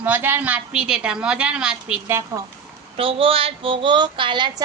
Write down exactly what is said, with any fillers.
মজার মারপিট, এটা মজার মারপিট। দেখো টোগো আর পোগো কালা